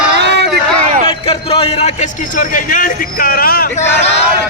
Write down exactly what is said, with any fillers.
ಅಂಬೇಡ್ಕರ್ ದ್ರೋಹಿ ರಾಕೇಶ್ ಕಿಶೋರ್ಗೆ ಹೇಳಿ ಧಿಕ್ಕಾರ.